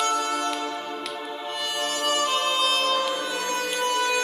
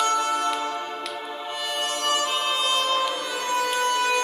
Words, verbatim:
(no speech)